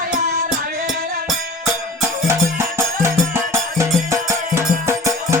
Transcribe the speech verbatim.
(no speech)